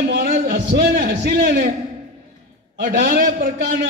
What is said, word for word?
માણસ હસવે ને હસી લે ને અઢારે પ્રકારના